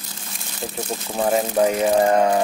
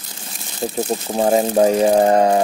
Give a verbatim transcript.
Cukup kemarin bayar